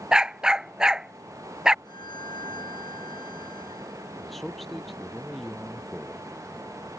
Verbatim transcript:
Soapsticks, the very young foal.